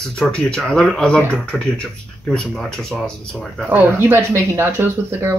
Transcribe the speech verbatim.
It's tortilla chips. I love I love yeah. tortilla chips. Give me some nacho sauce and stuff like that. Oh, yeah. You mentioned making nachos with the girl.